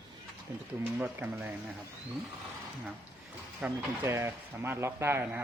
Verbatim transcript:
เป็นประตูมุ้งลวดกันแมลงนะครับนะครับก็มีกุญแจสามารถล็อกได้นะครับ